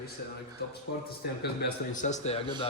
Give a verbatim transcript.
Visiem top sportistiem, kas bija astoņdesmit sestajā gadā.